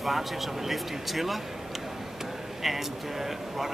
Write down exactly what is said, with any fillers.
advantage of a lifting tiller and uh,